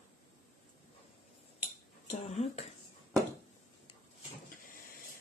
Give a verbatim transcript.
Так.